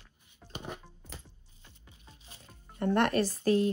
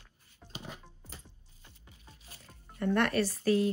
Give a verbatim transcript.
And that is the